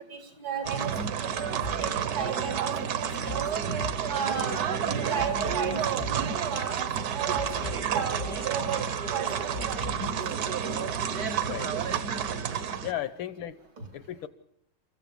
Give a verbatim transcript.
traditional experience like explore uh, tribal identity once uh, sit down over personal points. Yeah, I think like if we talk